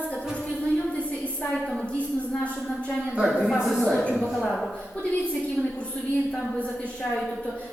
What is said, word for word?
Трошки ознайомтеся із сайтом, дійсно, з нашим навчанням. Так, дивіться сайт. Подивіться, які вони курсові там захищають. Тобто